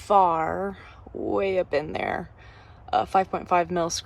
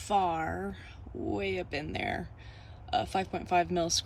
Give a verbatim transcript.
far, way up in there, uh, five point five mil